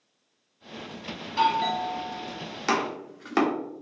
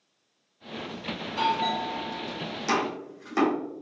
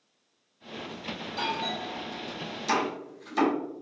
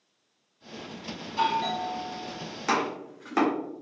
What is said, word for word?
(no speech)